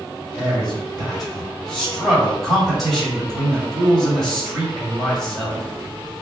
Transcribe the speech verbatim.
There is battle, struggle, competition between the fools in the street and myself.